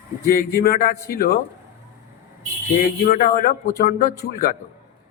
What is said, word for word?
যে একজিমাটা ছিল সেই একজিমাটা হলো প্রচণ্ড চুলকাতো।